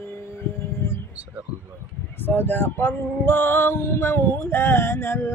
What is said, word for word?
صدق الله مولانا